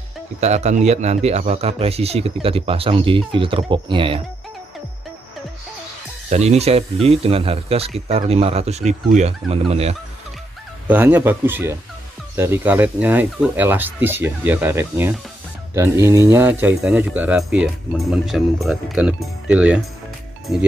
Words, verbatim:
Kita akan lihat nanti apakah presisi ketika dipasang di filter boxnya ya. Dan ini saya beli dengan harga sekitar lima ratus ribu ya teman-teman ya. Bahannya bagus ya, dari karetnya itu elastis ya dia karetnya, dan ininya jahitannya juga rapi ya teman-teman, bisa memperhatikan lebih detail ya. Ini dia